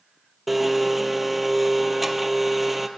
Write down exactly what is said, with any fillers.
(no speech)